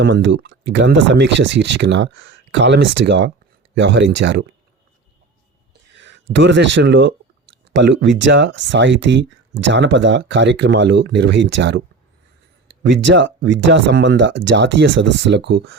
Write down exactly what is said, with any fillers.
మందు గ్రంథ సమీక్ష శీర్షికన కాలమిస్ట్గా వ్యవహరించారు. దూరదర్శన్లో పలు విద్యా, సాహితీ, జానపద కార్యక్రమాలు నిర్వహించారు. విద్యా విద్యా సంబంధ జాతీయ సదస్సులకు